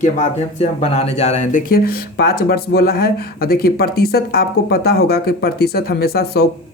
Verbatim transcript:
के माध्यम से हम बनाने जा रहे हैं। देखिए पाँच वर्ष बोला है और देखिए प्रतिशत आपको पता होगा कि प्रतिशत हमेशा सौ